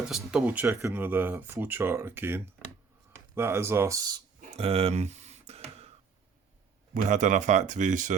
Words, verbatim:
Just double checking with a flow chart again. That is us. Um, we had enough activation.